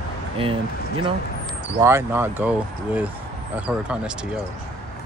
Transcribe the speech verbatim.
And, you know, why not go with a Huracan S T O?